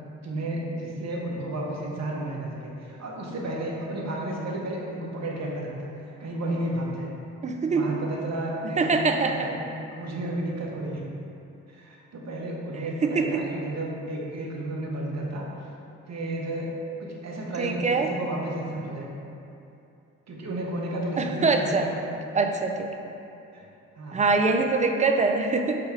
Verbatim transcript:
चुने जिससे उनको वापस इंसान बनाया जा सके, और उससे पहले अपने भागने से पहले पहले उनको पकड़ के अंदर रखता, कहीं वही नहीं भाग जाए, बाहर पता चला इंसान बन के आ गया तो मुझे में भी दिक्कत हो रही है। तो पहले उन्हें पकड़ता, एक जगह एक एक रूम में उन्हें बंद करता, फिर कुछ ऐसा ट्राई ठीक करता है। जिससे वो वापस इंसान हो जाए, क्योंकि उन्हें खोने का तो लाइसेंस नहीं है। अच्छा। अच्छा ठीक है। हाँ हाँ, यही तो दिक्कत है।